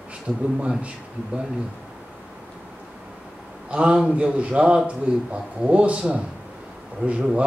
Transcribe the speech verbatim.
чтобы мальчик не болел. Ангел жатвы и покоса проживает